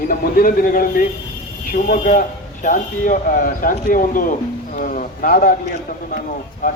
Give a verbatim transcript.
ಇನ್ನು ಮುಂದಿನ ದಿನಗಳಲ್ಲಿ ಶಿವಮೊಗ್ಗ ಶಾಂತಿಯ ಶಾಂತಿಯ ಒಂದು ನಾಡಾಗಲಿ ಅಂತಂದು ನಾನು